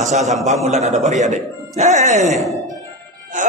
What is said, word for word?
Asa sampamu lan ada bariade. Eh.